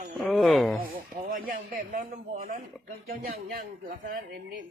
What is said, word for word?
โอ้เพราะว่าย่างแบบนั้นน้ำบ่อนั้นก็เจ้าย่างย่างลักษณะนี้